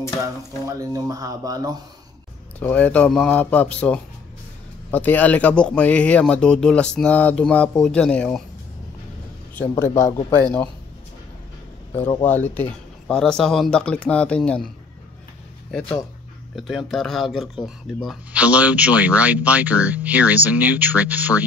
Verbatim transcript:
kung alin yung mahaba, no? So eto mga paps, oh. Pati alikabok mahihiya, madudulas na dumapo dyan eh, oh. Siyempre bago pa eh, no? Pero quality. Para sa Honda Click natin yan. Ito, ito yung tire hugger ko, di ba? Hello Joyride Biker, here is a new trip for you.